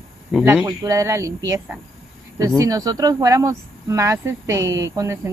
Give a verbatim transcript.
uh-huh. la cultura de la limpieza. Entonces, uh-huh. si nosotros fuéramos más este, condescendientes